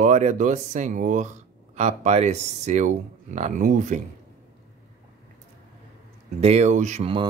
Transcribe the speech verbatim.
A glória do Senhor apareceu na nuvem. Deus manda